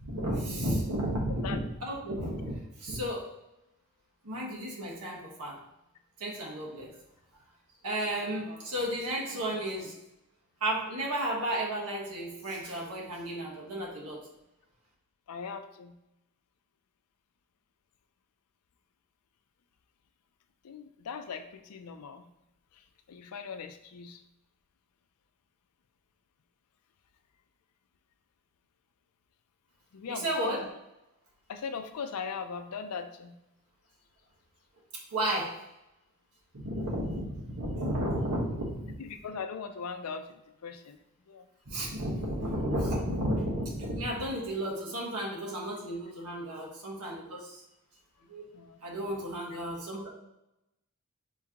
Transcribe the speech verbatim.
Oh, so mind you, this is my time for fun. Thanks and God bless. Um, so the next one is have never have I ever lied to a friend to avoid hanging out. I've done that a lot. I have to. I think that's like pretty normal. You find one excuse. The way You I'm said feeling. what? I said, of course I have. I've done that too. Why? Maybe because I don't want to hang out with the person. Yeah. Me, I've done it a lot. So sometimes because I'm not in the mood to hang out. Sometimes because I don't want to hang out. Sometimes